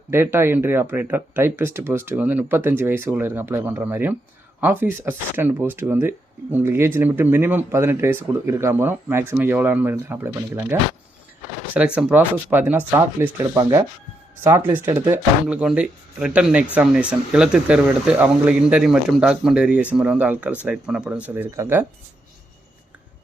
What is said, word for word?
Data entry operator, typist போஸ்ட்டுக்கு வந்து முப்பத்தஞ்சு வயசு உள்ள இருக்கு அப்ளை பண்ணுற மாதிரியும், ஆஃபீஸ் அசிஸ்டன்ட் போஸ்ட்டுக்கு வந்து உங்களுக்கு ஏஜ் லிமிட்டு மினிமம் பதினெட்டு வயசு கொடு இருக்கா போகிறோம், மேக்ஸிமம் எவ்வளோ மாதிரி அப்ளை பண்ணிக்கலாங்க. செலெக்ஷன் ப்ராசஸ் பார்த்தீங்கன்னா ஷார்ட் லிஸ்ட் எடுப்பாங்க. ஷார்ட் லிஸ்ட் எடுத்து அவங்களுக்கு வந்து ரிட்டன் எக்ஸாமினேஷன் எழுத்து தேர்வு எடுத்து அவங்களுக்கு இன்டர்வியூ மற்றும் டாக்குமெண்ட் வெரிஃபிகேஷன் முறை வந்து ஆட்கள் செலக்ட் பண்ணப்படும்னு சொல்லியிருக்காங்க.